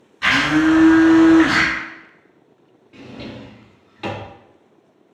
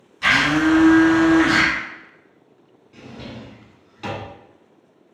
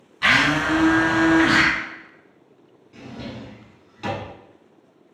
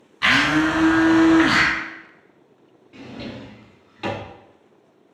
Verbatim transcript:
(no speech)